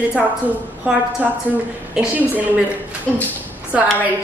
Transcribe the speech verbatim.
to talk to, hard to talk to, and she was in the middle. So I already